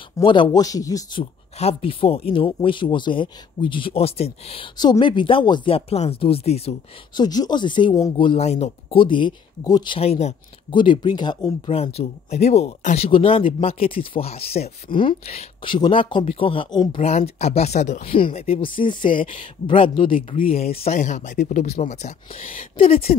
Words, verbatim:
more than what she used to have before, you know, when she was uh, with Juju Austin. So maybe that was their plans those days. So, so Juju Austin say won't go line up, go there, go China, go they bring her own brand to my people, and she go now they market it for herself. Hmm? She go now come become her own brand ambassador. My people, since uh, Brad know they agree, uh, sign her. My people don't be small matter. Then the thing